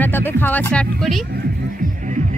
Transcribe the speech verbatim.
তবে খাওয়া স্টার্ট করি।